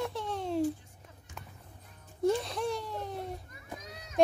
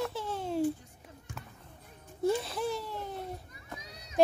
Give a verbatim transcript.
Yeah.